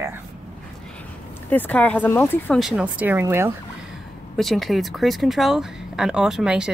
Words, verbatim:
This car has a multifunctional steering wheel which includes cruise control and automated